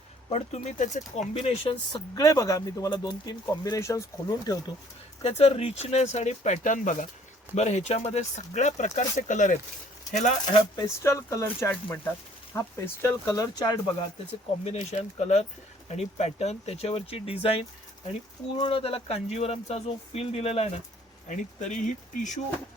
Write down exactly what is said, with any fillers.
पण तुम्ही त्याचे कॉम्बिनेशन सगळे बघा, मी तुम्हाला दोन तीन कॉम्बिनेशन्स खोलून ठेवतो, त्याचं रिचनेस आणि पॅटर्न बघा बरं. ह्याच्यामध्ये सगळ्या प्रकारचे कलर आहेत, ह्याला पेस्टल कलर चार्ट म्हणतात. हा पेस्टल कलर चार्ट बघा, त्याचे कॉम्बिनेशन, कलर आणि पॅटर्न, त्याच्यावरची डिझाईन आणि पूर्ण त्याला कांजीवरमचा जो फील दिलेला आहे ना, आणि तरीही टिश्यू